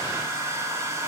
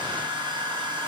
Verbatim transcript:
(no speech)